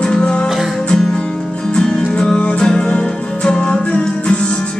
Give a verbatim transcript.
(no speech)